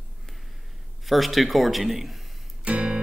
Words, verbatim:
First two chords you need.